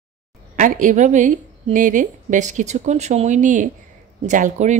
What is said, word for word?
আর এভাবেই নেড়ে বেশ কিছুক্ষণ সময় নিয়ে জাল করে